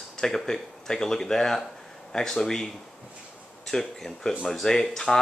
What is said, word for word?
take a pic, take a look at that. Actually, we took and put mosaic tile